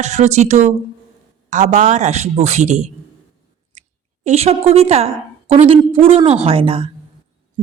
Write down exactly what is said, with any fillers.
রচিত আবার আসিব ফিরে। এইসব কবিতা কোনোদিন পুরনো হয় না,